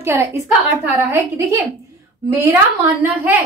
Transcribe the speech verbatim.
क्या है, इसका अर्थ आ रहा है कि देखिए मेरा मानना है